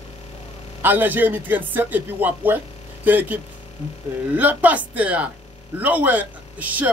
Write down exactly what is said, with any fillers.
à Jérémie trente-sept et puis ouais, c'est équipe le pasteur, le chef